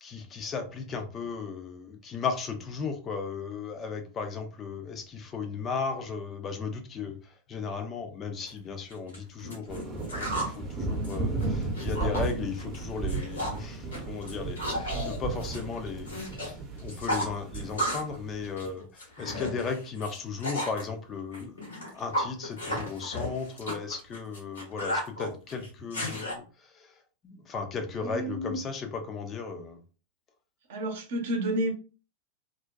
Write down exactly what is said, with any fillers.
qui, qui s'applique un peu, euh, qui marche toujours, quoi. Euh, avec, par exemple, euh, est-ce qu'il faut une marge? Euh, bah, je me doute que généralement, même si bien sûr on dit toujours, euh, il faut toujours, euh, il y a des règles et il faut toujours les, comment dire, les, pas forcément les, on peut les, les enfreindre, mais euh, est-ce qu'il y a des règles qui marchent toujours? Par exemple, euh, un titre, c'est toujours au centre. Est-ce que, euh, voilà, est-ce que tu as quelques, enfin quelques règles comme ça? Je sais pas comment dire. euh, Alors, je peux te donner